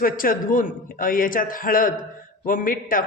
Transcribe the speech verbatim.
स्वच्छ धुवून याच्यात हळद व मीठ टाकून